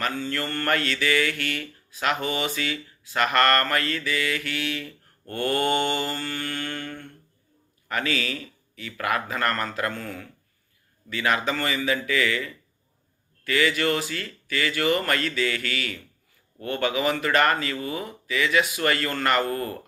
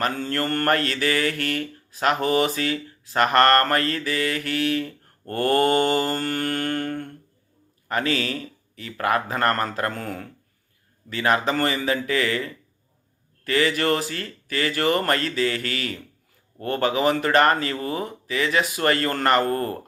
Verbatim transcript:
మన్యుం మయి దేహి సహోసి సహామయి దేహి ఓం అని ఈ ప్రార్థనా మంత్రము. దీని అర్థము ఏంటంటే తేజోసి తేజోమయి దేహి, ఓ భగవంతుడా నీవు తేజస్సు అయి ఉన్నావు,